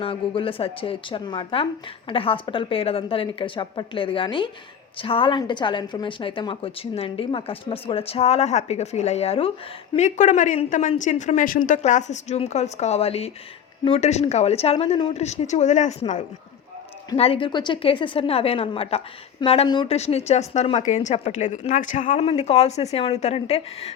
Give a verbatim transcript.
గూగుల్లో సెర్చ్ చేయొచ్చు అనమాట. అంటే హాస్పిటల్ పేరు అదంతా నేను ఇక్కడ చెప్పట్లేదు, కానీ చాలా అంటే చాలా ఇన్ఫర్మేషన్ అయితే మాకు వచ్చిందండి. మా కస్టమర్స్ కూడా చాలా హ్యాపీగా ఫీల్ అయ్యారు. మీకు కూడా మరి ఇంత మంచి ఇన్ఫర్మేషన్తో క్లాసెస్, జూమ్ కాల్స్ కావాలి, న్యూట్రిషన్ కావాలి, చాలామంది న్యూట్రిషన్ ఇచ్చి వదిలేస్తున్నారు. నా దగ్గరికి వచ్చే కేసెస్ అన్నీ అవేనమాట. మేడం న్యూట్రిషన్ ఇచ్చేస్తున్నారు, మాకేం చెప్పట్లేదు. నాకు చాలామంది కాల్స్ చేసి ఏమడుగుతారంటే,